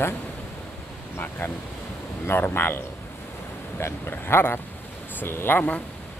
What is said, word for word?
makan normal dan berharap selama